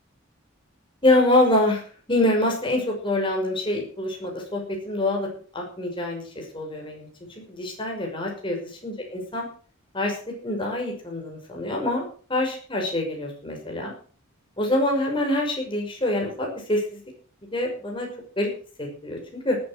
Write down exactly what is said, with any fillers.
Ya, valla bilmiyorum. Aslında en çok zorlandığım şey ilk buluşmada sohbetin doğal akıp akmayacağı endişesi oluyor benim için. Çünkü dijitalde rahatça yazışınca insan karşısındakini daha iyi tanıdığını sanıyor ama karşı karşıya geliyorsun mesela. O zaman hemen her şey değişiyor. Yani ufak bir sessizlik bile bana çok garip hissettiriyor. Çünkü